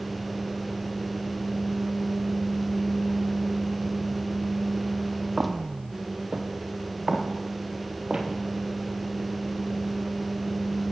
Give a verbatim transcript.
(no speech)